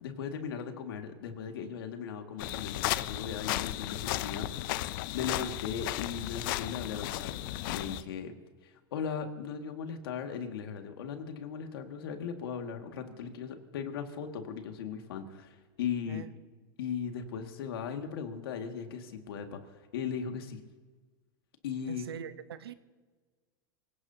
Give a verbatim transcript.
Después de terminar de comer, después de que ellos hayan terminado de comer también, yo voy a ir a mi me levanté y me fui a hablar. Le dije, hola, no te quiero molestar, en inglés, ¿verdad? Hola, no te quiero molestar, pero ¿será que le puedo hablar un ratito? Le quiero pedir una foto porque yo soy muy fan. Y, Eh, y después se va y le pregunta a ella si es que sí puede, pa. Y le dijo que sí. en Y serio, ¿qué tal?